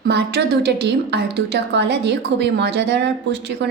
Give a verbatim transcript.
মাত্র দুটা ডিম আর দুটা কলা দিয়ে খুবই মজাদার আর পুষ্টিকর